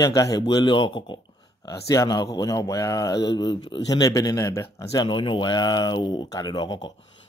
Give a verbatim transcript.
nke ahụ egbuele ọkụkọ asị ya na ọkụkọ onye ọgbọ ya ihe na-ebe na ebe asị ya na onye ụwa ya karịrị ọkụkọ